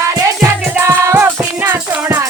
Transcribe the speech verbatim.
अरे जगदा ओ किन्ना सोना